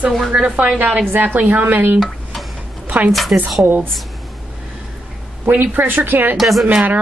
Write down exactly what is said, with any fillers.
So we're going to find out exactly how many pints this holds. When you pressure can, it doesn't matter.